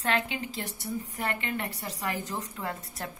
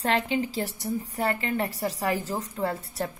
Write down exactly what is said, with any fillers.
Second question, second exercise of twelfth chapter.